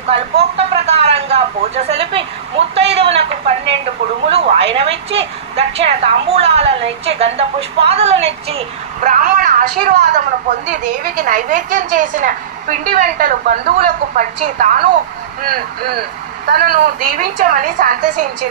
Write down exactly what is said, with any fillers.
కల్పోక్త ప్రకారంగా పూజ సలిపి ముత్తైదువునకు పన్నెండు కుడుములు వాయనమిచ్చి దక్షిణ తాంబూలాలనిచ్చి గంధ పుష్పాదులనిచ్చి బ్రాహ్మణ ఆశీర్వాదమును పొంది దేవికి నైవేద్యం చేసిన పిండి వెంటలు బంధువులకు పంచి తాను తనను దీవించమని సంతసించి